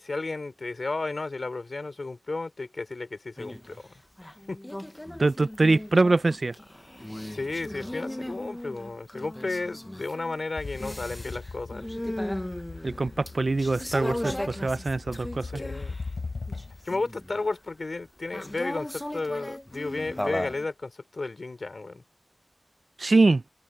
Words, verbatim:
Si alguien te dice, ay, no, si la profecía no se cumplió, tienes que decirle que sí se cumplió. Tú, tú, tú eres pro profecía. Sí, sí, al final se cumple, se cumple de una manera que no salen bien las cosas. El compás político de Star Wars después se basa en esas dos cosas. Que me gusta Star Wars porque tiene, tiene bebe concepto, digo, bebe caleta el concepto del yin yang, weón. Sí,